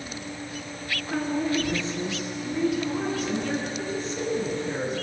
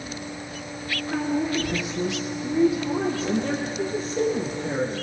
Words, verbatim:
Three times, and they're pretty simple comparisons.